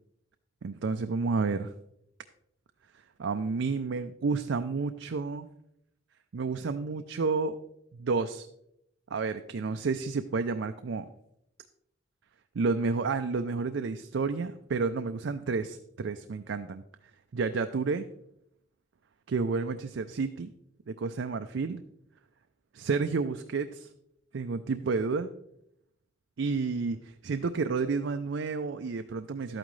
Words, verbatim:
Entonces vamos a ver. A mí me gusta mucho, me gusta mucho dos. A ver, que no sé si se puede llamar como los, mejo- ah, los mejores de la historia, pero no, me gustan tres, tres, me encantan. Yaya Touré, que jugó en Manchester City, de Costa de Marfil. Sergio Busquets, sin ningún tipo de duda. Y siento que Rodri es más nuevo y de pronto mencionar